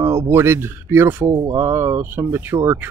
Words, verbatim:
awarded beautiful, uh, some mature